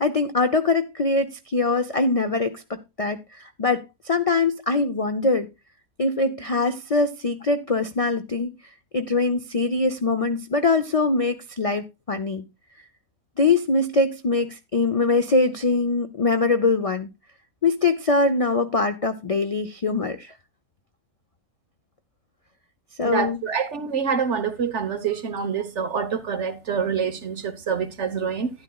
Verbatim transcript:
I think autocorrect creates chaos. I never expect that. But sometimes I wonder if it has a secret personality. It rains serious moments but also makes life funny. These mistakes makes im- messaging memorable one. Mistakes are now a part of daily humor. That's So true. I think we had a wonderful conversation on this uh, autocorrect uh, relationships uh, which has ruined.